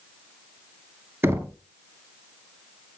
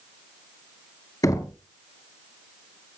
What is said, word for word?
(no speech)